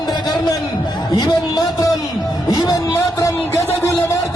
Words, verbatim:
കർണൻ ഇവൻ മാത്രം ഇവൻ മാത്രം ഗജകുലമാർ